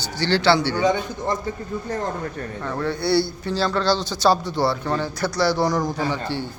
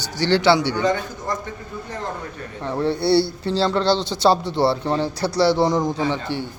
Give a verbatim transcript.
দিলে টান দিবে, হ্যাঁ এই প্রিমিয়ামটার কাজ হচ্ছে চাপ দিতে আর কি, মানে থেতলায় দোয়ানোর মতন আর কি।